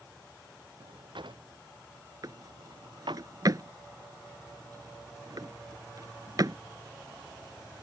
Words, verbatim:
(no speech)